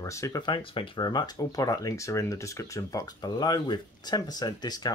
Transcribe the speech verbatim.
Super thanks, thank you very much. All product links are in the description box below with ten percent discount